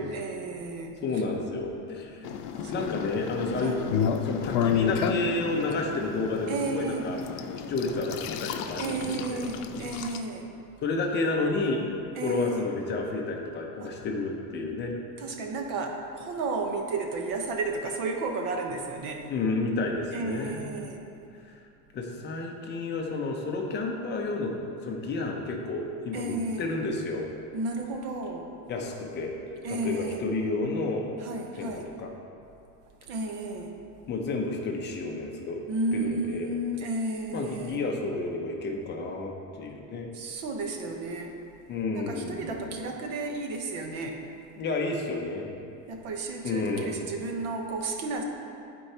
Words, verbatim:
そうなんですよ。なんかね、あのさ、滝だけを流してる動画ですごいなんか視聴率上がったりとか、それだけなのにフォロワー数がめちゃ増えたりとかしてるっていうね。確かになんか炎を見てると癒されるとかそういう効果があるんですよね。うん、みたいですね。で最近はそのソロキャンパー用のそのギアを結構今売ってるんですよ。えー、なるほど。安くて、例えば一人用のテントとか、えー、もう全部一人仕様のやつが売ってるんで、えー、まあギア揃えればいけるかなっていうね。そうですよね。うん、なんか一人だと気楽でいいですよね。いや、いいですよね。やっぱり集中できるし、うん、自分のこう好きな